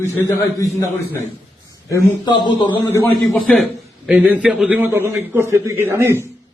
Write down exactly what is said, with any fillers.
তুই সেই জায়গায় তুই চিন্তা করিস নাই। এই মুক্তা আপু তোর জন্য জীবনে কি করছে, এই নেন্সি আপু জীবনে তোর জন্য কি করছে তুই কি জানিস?